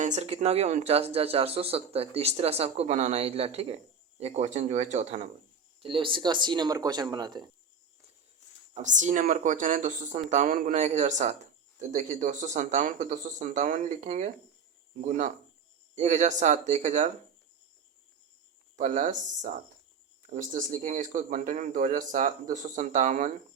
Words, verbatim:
Answer कितना हो गया उनचास हज़ार चार सौ सत्तर। तो इस तरह से आपको बनाना है इधर, ठीक है। ये क्वेश्चन जो है चौथा नंबर। चलिए उसका सी नंबर क्वेश्चन बनाते हैं। अब सी नंबर क्वेश्चन है दो सौ संतावन गुना एक हज़ार सात। तो देखिए दो सौ संतावन को दो सौ संतावन लिखेंगे गुना एक हज़ार सात, एक हज़ार प्लस सात। अब इस तरह से लिखेंगे इसको बंटन में दो हज़ार सात दो सौ संतावन